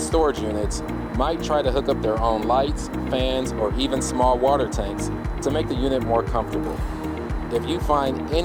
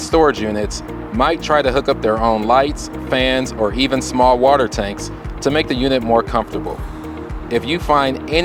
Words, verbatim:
storage units might try to hook up their own lights, fans, or even small water tanks to make the unit more comfortable. If you find any